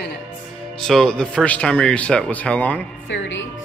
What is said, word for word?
minutes. So the first timer you set was how long? thirty.